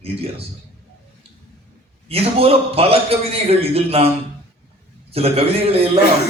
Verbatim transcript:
நீதியரசர். இதுபோல பல கவிதைகள். இதில் நான் சில கவிதைகளை எல்லாம்